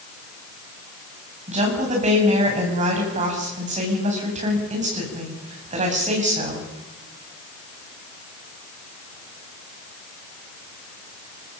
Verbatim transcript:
Jump on the bay mare and ride across and say he must return instantly, that I say so.